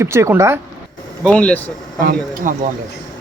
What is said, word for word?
skip చేయకుండా boneless boneless